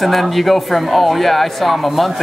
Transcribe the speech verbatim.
And then you go from, oh yeah, I saw him a month